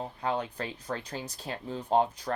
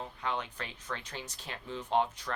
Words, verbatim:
how like freight, freight trains can't move off track.